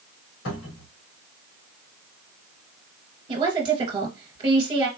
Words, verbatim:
It wasn't difficult, for you see, I